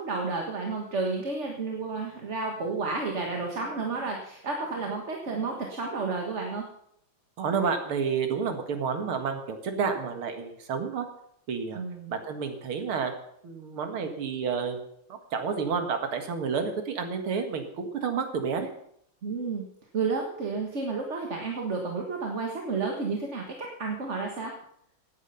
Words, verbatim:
đầu đời của bạn hông? Trừ những cái, ơ, rau củ quả thì là là đồ sống nữa nói rồi, đó có phải là món tít món thịt sống đầu đời của bạn hông? Có đó bạn, đây đúng là một cái món mà mang, kiểu, chất đạm mà lại sống đó. Vì, ờ, Ừm. bản thân mình thấy là, ừm, món này thì, ờ, nó chẳng có gì ngon cả, mà tại sao người lớn lại cứ thích ăn đến thế? Mình cũng cứ thắc mắc từ bé đấy. Ừm, người lớn thì, ờ, khi mà lúc đó thì bạn ăn không được, còn lúc đó bạn quan sát người lớn thì như thế nào? Cái cách ăn của họ ra sao?